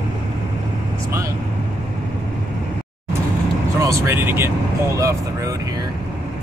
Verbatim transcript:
Smile. So we're almost ready to get pulled off the road here.